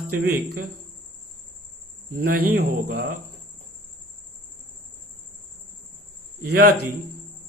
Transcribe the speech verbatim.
वास्तविक नहीं होगा यदि